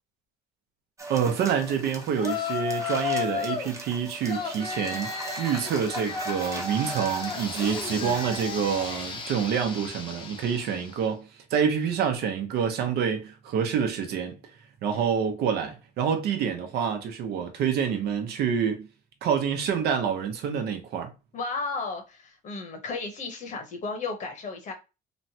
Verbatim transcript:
呃，芬兰这边会有一些专业的 A P P 去提前预测这个云层以及极光的这个这种亮度什么的，你可以选一个在 A P P 上选一个相对合适的时间，然后过来。然后地点的话，就是我推荐你们去靠近圣诞老人村的那一块儿。哇哦，嗯，可以既欣赏极光，又感受一下